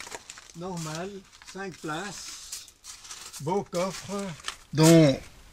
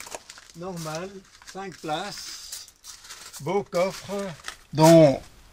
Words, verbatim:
normal, cinq places, beau coffre, dont